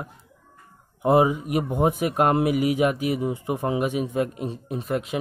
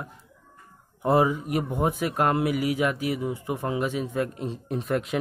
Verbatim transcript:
और ये बहुत से काम में ली जाती है दोस्तों, फंगस इन्फेक्शन